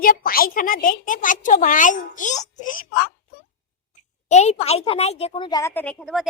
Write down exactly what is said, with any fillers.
যে পায়খানা দেখতে পাচ্ছ ভাই, এই পায়খানায় যে কোনো জায়গাতে রেখে দেবো।